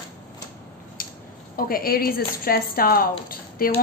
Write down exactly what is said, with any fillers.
Okay, Aries is stressed out. They want